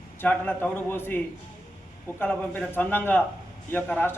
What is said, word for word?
చాటల తౌడు పోసి కుక్కల పంపిన చందంగా ఈ యొక్క రాష్ట్ర